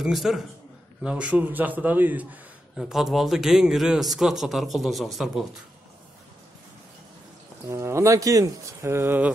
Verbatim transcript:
Көрдіңіздер? Мына ушул жактагы подвалды кең ири склад катары колдонсоңуздар болот. Андан кийин